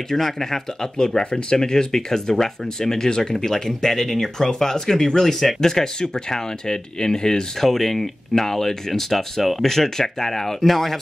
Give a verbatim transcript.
You're not going to have to upload reference images because the reference images are going to be like embedded in your profile. It's going to be really sick. This guy's super talented in his coding knowledge and stuff, so be sure to check that out. Now I have